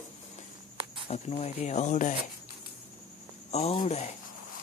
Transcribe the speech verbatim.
I can wait here all day. All day.